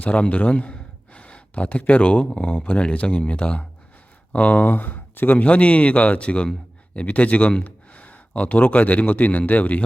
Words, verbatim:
사람들은 다 택배로 어, 보낼 예정입니다. 어, 지금 현이가 지금 밑에 지금 어, 도로가에 내린 것도 있는데 우리